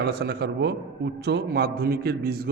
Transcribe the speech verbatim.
আলোচনা করব উচ্চ মাধ্যমিকের বীজগণিত